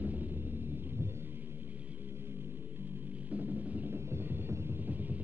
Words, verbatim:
(no speech)